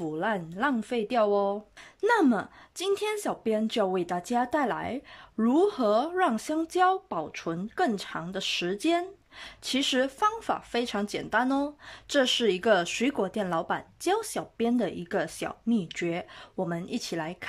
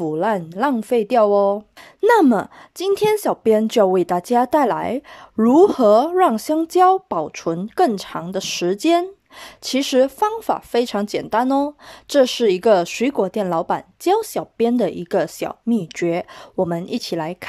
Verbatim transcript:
腐烂浪费掉哦。那么今天小编就为大家带来如何让香蕉保存更长的时间。其实方法非常简单哦，这是一个水果店老板教小编的一个小秘诀，我们一起来看。